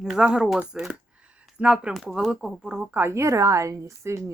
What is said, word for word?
загрози з напрямку Великого Бурлака є реальні, сильні